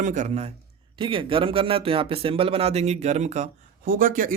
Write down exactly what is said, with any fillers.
गर्म करना है। ठीक है, गर्म करना है तो यहाँ पे सिंबल बना देंगे गर्म का। होगा क्या,